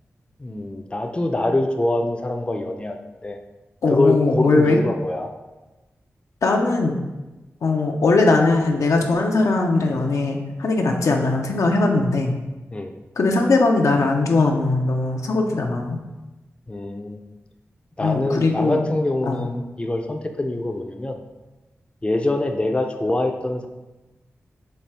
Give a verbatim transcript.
음, 나도 나를 좋아하는 사람과 연애하는데 그걸 어, 고른 왜, 이유가 왜? 뭐야? 나는, 어, 원래 나는 내가 좋아하는 사람이랑 연애하는 게 낫지 않나라는 생각을 해봤는데, 음, 근데 상대방이 나를 안 좋아하면 너무 서글프잖아. 음, 어, 나는, 나 그리고, 같은 어, 경우는 이걸 선택한 이유가 뭐냐면 예전에 내가 좋아했던